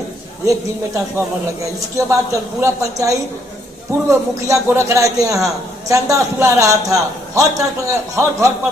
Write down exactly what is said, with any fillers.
एक दिन में ट्रांसफार्मर लग गया। इसके बाद चंदपुरा पंचायत पूर्व मुखिया गोरख राय के यहाँ चंदा सुला रहा था, हर हर घर पर